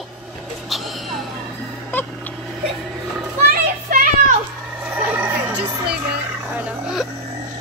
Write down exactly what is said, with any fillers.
Buddy fell! Just leave it. I know.